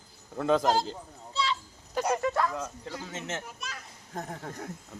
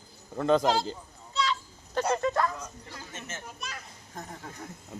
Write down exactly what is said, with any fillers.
రెండోసారికి